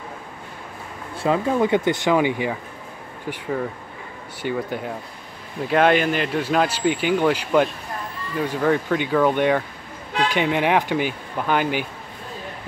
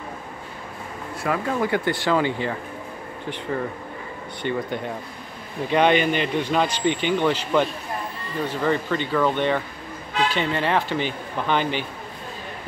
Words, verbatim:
So I'm going to look at the Sony here, just for see what they have. The guy in there does not speak English, but there was a very pretty girl there who came in after me, behind me,